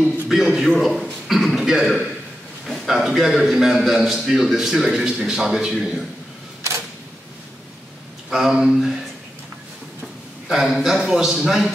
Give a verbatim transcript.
to build Europe together, uh, together demand then still the still existing Soviet Union. Um, and that was nineteen